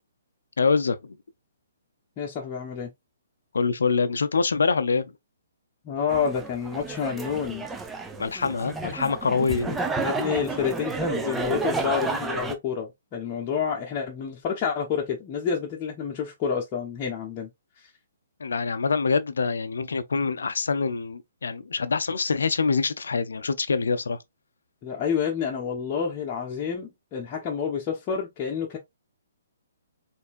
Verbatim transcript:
يا وزة، ايه يا صاحبي عامل ايه؟ كل فل يا ابني. شفت ماتش امبارح ولا ايه؟ اه، ده كان ماتش مجنون. ملحمة ها؟ ملحمة كروية. يا ابني الفرقتين كانوا بيموتوا بعض عشان يلعبوا كورة. الموضوع احنا ما بنتفرجش على كورة كده، الناس دي اثبتت ان احنا ما بنشوفش كورة اصلا هنا عندنا. ده يعني عامة بجد، ده يعني ممكن يكون من أحسن، يعني مش قد أحسن نص نهائي تشامبيونز ليج شفته في حياتي، يعني ما شفتش كده قبل كده بصراحة. لا ايوه يا ابني، انا والله العظيم الحكم وهو بيصفر كأنه كان